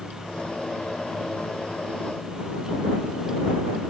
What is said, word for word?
(no speech)